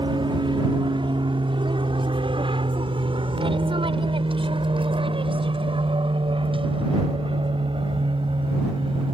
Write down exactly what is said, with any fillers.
(no speech)